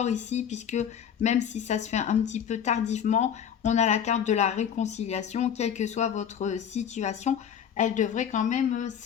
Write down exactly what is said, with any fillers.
ici, puisque même si ça se fait un petit peu tardivement, on a la carte de la réconciliation. Quelle que soit votre situation, elle devrait quand même